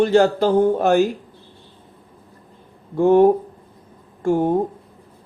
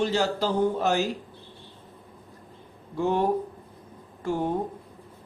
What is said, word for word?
school जाता हूँ, आई go to